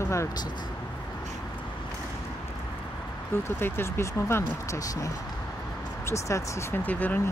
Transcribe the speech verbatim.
Kowalczyk. Był tutaj też bierzmowany wcześniej przy stacji Świętej Weroniki.